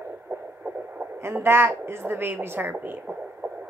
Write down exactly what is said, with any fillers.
And that is the baby's heartbeat.